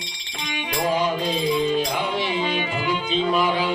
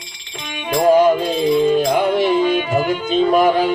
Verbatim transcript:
તો આવે આવે ભક્તિ મારા